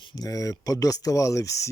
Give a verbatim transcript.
Подоставали всі